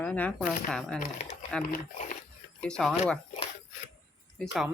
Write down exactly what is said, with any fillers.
แล้วนะคนละสามอันเนี่ยอ่ะบีที่สองดีกว่าที่สอง